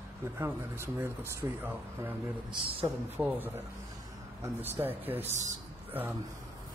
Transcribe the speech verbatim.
And apparently there's some really good street art around here, but there's seven floors of it, and the staircase um,